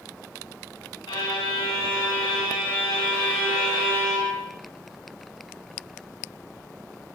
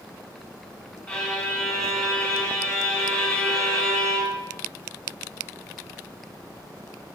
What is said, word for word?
(no speech)